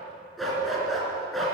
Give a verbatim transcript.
(no speech)